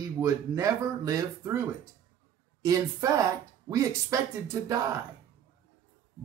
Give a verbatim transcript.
we would never live through it. In fact, we expected to die.